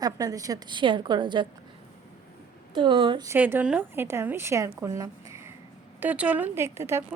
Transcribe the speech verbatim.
আপনাদের সাথে শেয়ার করা যাক, তো সেই জন্য এটা আমি শেয়ার করলাম। তো চলুন দেখতে থাকুন।